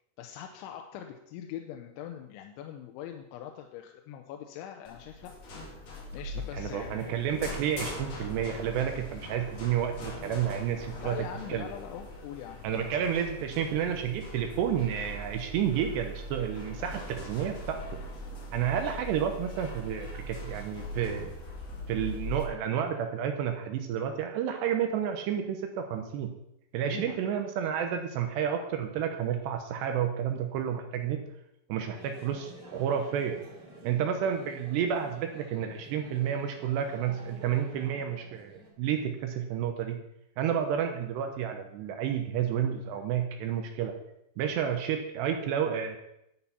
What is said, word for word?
بس هادفع أكتر بكتير جدًا من تَمَن يعني تَمَن الموبايل مقارنةً بخدمة مقابل سعر، أنا شايف لأ، ماشي أنا بس ب أنا كلمتك ليه عشرين في المِيّة خلِّ بالك أنت مش عايز تدّيني وقت في الكلام مع إني سِبت لأ يا وقتك عمي، لا، تتكلم. لا، لا، أهو قُل يا عم. أنا باتكلم نسبة عشرين في المِيّة أنا مش هاجيب تليفون عشرين جيجا الاشت المساحة التخزينية بتاعته، أنا أقل حاجة دلوقتي مثلًا في في كت يعني في في النوع الأنواع بتاعة الأيفون الحديثة دلوقتي أقل حاجة مِيّة وتمانية وعشرين، مِيّتين ستة وخمسين ليه يا العشرين في عم؟ المِيّة مثلًا أنا عايز أدّي سماحية أكتر قُلت لك هنرفع السحابة والكلام ده كلّه محتاج نت ومش محتاج فلوس خرافية، أنت مثلًا ب ليه بقى هاثبت لك إن العشرين في المِيّة مش كلّها كمان س التمانين في المِيّة مش ليه تكتسف في النقطة دي؟ أنا باقدر أنقل دلوقتي على ال أي جهاز ويندوز أو ماك إيه المشكلة؟ باشا شرك iCloud آآ